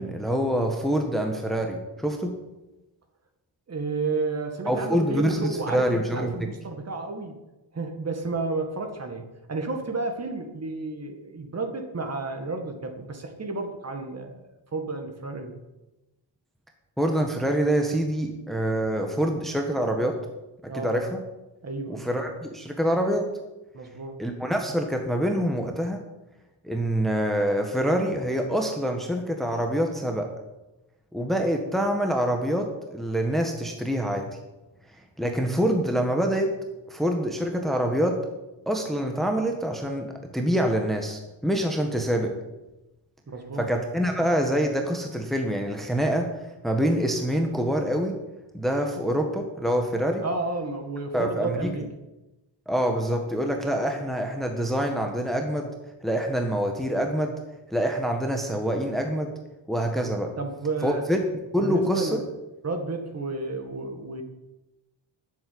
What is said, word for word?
اللي هو فورد اند فيراري، شفته؟ آآ او سمعت عنه فورد تقريبًا فيرسس فيراري، وعارفه مش قادر عارف افتكر. الposter بتاعه أوي، بس ما ما اتفرّجتش عليه. أنا شُفت بقى فيلم ل لبراد بيت مع ليوناردو دي كابريو، بس احكِ لي برضك عن فورد اند فيراري ده. فورد اند فيراري ده يا سيدي، آه، فورد شركة عربيات، اكيد آه، عارفها. أيوه، وفيراري شركة عربيات. مضبوط. المنافسة اللي كانت ما بينهم وقتها ان آه، فيراري هي اصلا شركة عربيات سبق، وبقت تعمل عربيات اللي الناس تشتريها عادي. لكن فورد لما بدأت، فورد شركة عربيات أصلا اتعملت عشان تبيع للناس مش عشان تسابق. مضبوط. فكانت هنا بقى زي ده قصة الفيلم، يعني الخناقة ما بين اسمين كبار قوي، ده في أوروبا اللي هو فيراري، آه، آه، م وفورد في ده في أمريكا. أمريكا. اه بالظبط، يقول لك لا احنا احنا الديزاين عندنا اجمد، لا احنا المواتير اجمد، لا احنا عندنا السواقين اجمد، وهكذا بقى. طب فهو الفيلم كله بالنسبة قصة. لبراد بيت و و